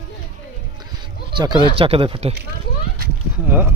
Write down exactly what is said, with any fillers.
ਚੱਕ ਦੇ ਚੱਕ ਦੇ ਫੱਟੇ।